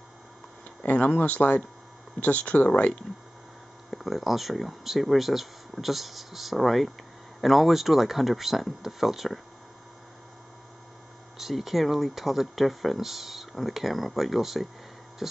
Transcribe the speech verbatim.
and I'm gonna slide just to the right. Like, I'll show you. See where it says just to the right, and always do like one hundred percent the filter. So you can't really tell the difference on the camera, but you'll see.